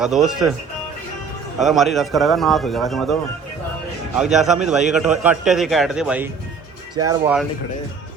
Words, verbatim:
दोस्त अगर हमारी रस करेगा नाश हो जाएगा इसमें तो। अब जैसा अमित भाई कट्टे थे कैट थे भाई, चार बाल नहीं खड़े।